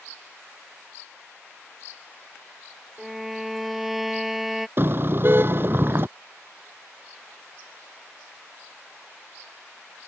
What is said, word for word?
(no speech)